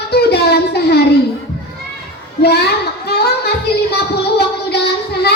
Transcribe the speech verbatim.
waktu dalam sehari. Wah, kalau masih lima puluh waktu dalam sehari